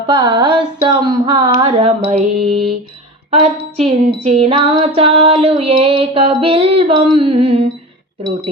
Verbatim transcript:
పాపసంహారమై అర్చించిన చాలు ఏక బిల్వం త్రుటి